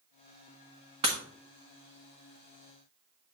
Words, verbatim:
(no speech)